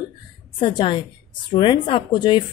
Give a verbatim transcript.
सजाएं। स्टूडेंट्स, आपको जो ये